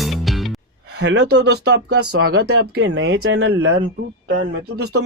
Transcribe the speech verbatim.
Hello तो दोस्तों, आपका स्वागत है आपके नए चैनल लर्न टू टर्न में। तो दोस्तों